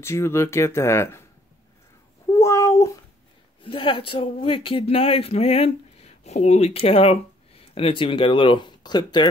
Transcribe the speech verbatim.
Would you look at that? Wow! That's a wicked knife, man. Holy cow. And it's even got a little clip there.